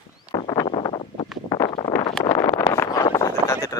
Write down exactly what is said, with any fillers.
கத்துட்டு